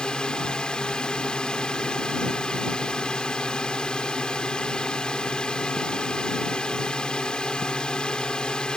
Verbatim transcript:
(no speech)